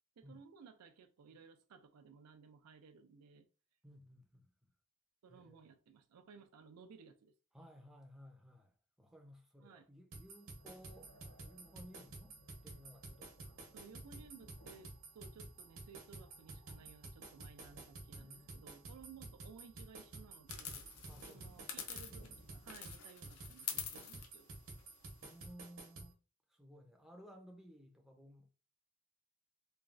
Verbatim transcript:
で、トロンボーンだったら結構いろいろスカとかでも何でも入れるんで、うんうんうんトロンボーンやってました。わかりました。あの伸びるやつです。はいはいはいはい。わかります。それ。はい、ユーフォ、ユーフォニウムっていうのはちょっと。そう、ユーフォニウムって、そう、ちょっとね、吹奏楽にしかないようなちょっとマイナーな楽器なんですけど、トロンボーンと音域が一緒なので、その弾いてる部分が、はい、似たような感じで弾けるんですよ。うーん、すごいね。アールアンドビー とか僕も